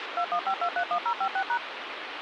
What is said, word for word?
(no speech)